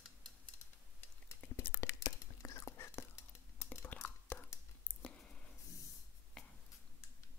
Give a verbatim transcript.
mi piace il topping su questo tipo latte. E